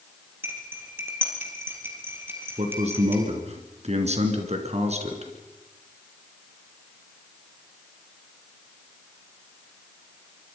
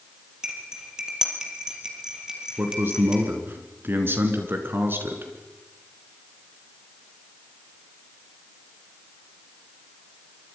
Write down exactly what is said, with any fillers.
What was the motive, the incentive that caused it?